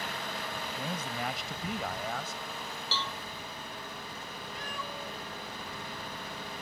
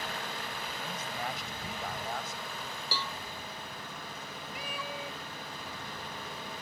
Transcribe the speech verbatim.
When's the match to be, I asked.